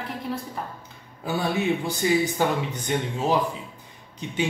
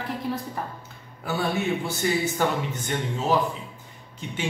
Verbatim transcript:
aqui no hospital. Ana Lia, você estava me dizendo em off que tem